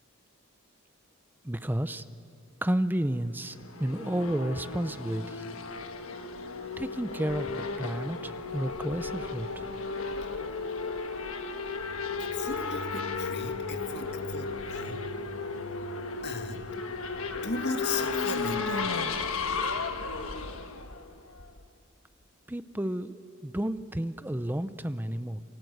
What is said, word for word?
Because convenience wins over responsibility. Taking care of the planet requires effort. It would not be great if we evolve now and do not suffer later. People don't think long term anymore.